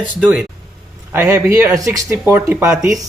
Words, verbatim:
Let's do it. I have here a sixty forty patties.